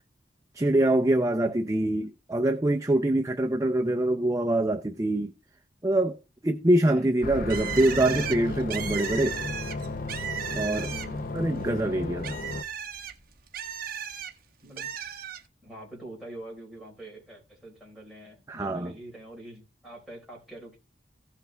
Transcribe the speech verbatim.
चिड़ियाओं की आवाज आती थी। अगर कोई छोटी भी खटर पटर कर देता तो वो आवाज आती थी। मतलब इतनी शांति थी ना, गजब। देवदार के पेड़ थे बहुत बड़े बड़े, और अरे गजब एरिया था। मतलब वहाँ पे तो होता ही होगा, क्योंकि वहाँ पे ऐ- ऐसा जंगल है, जंगल हाँ। ही रहे, और हिल आप आप कह रहे हो